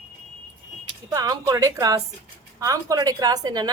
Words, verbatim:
இப்போ ஆம்கோலுடைய cross ஆம்கோலுடைய cross என்னன்னா